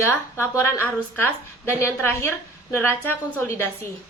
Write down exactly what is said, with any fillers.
laporan arus kas, dan yang terakhir neraca konsolidasi.